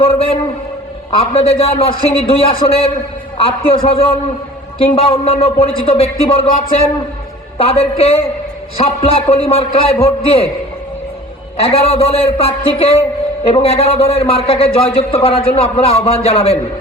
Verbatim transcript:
করবেন আপনাদের যারা নরসিংদী দুই আসনের আত্মীয় স্বজন কিংবা অন্যান্য পরিচিত ব্যক্তিবর্গ আছেন তাদেরকে শাপলা কলি মার্কায় ভোট দিয়ে এগারো দলের প্রার্থীকে এবং এগারো দলের মার্কাকে জয়যুক্ত করার জন্য আপনারা আহ্বান জানাবেন।